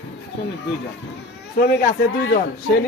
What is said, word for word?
শ্রমিক দুইজন শ্রমিক আছে দুইজন সে